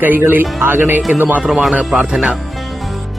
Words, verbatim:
കൈകളിൽ ആകണേ എന്നു മാത്രമാണ് പ്രാർത്ഥന.